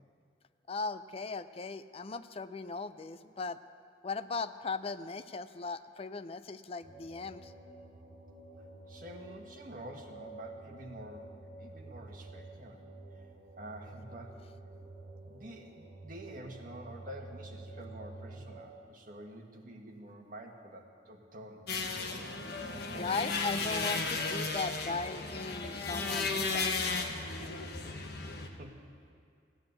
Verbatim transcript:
Okay, okay, I'm absorbing all this, but what about private messages, la- private message like D Ms? Same same roles, you know, but even more even more respect, you know. Uh, but the D Ms, you know, or direct messages feel more personal, so you need to be even more mindful at- of tone. Right? I don't want to be that guy in someone's text.